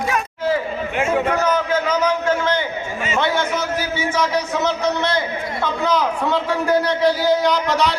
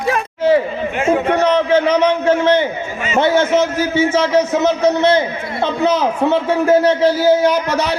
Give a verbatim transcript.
उपचुनाव के नामांकन में भाई अशोक जी पिंचा के समर्थन में अपना समर्थन देने के लिए यहाँ पधारे।